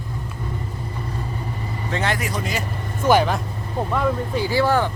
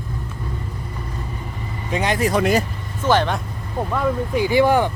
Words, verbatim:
เป็นไงสีคนนี้สวยไหมผมว่ามันเป็นสีที่ว่า